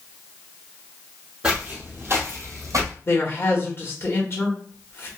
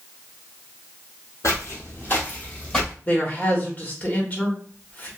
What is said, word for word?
They are hazardous to enter,